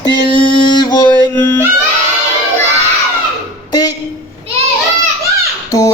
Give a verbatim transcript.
Tilbun. Ti.